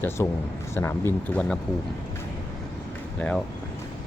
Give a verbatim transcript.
จะส่งสนามบินสุวรรณภูมิแล้ว